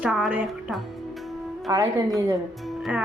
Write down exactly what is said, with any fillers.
চার একটা আড়াইটা নিয়ে যাবে।